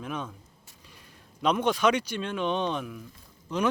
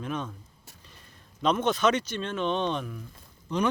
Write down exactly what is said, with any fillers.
나무가 살이 찌면은 어느